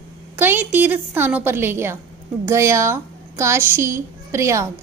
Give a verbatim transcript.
कई तीर्थ स्थानों पर ले गया, गया, काशी, प्रयाग।